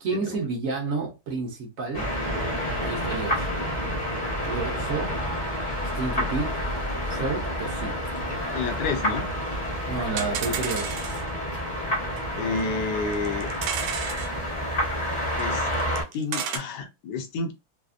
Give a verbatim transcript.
¿Quién es el villano principal de la historia? ¿Profesor, Stinky Pete, Fer o Sid? En la tres, ¿no? No, la anterior. Eh... Sting... Sting...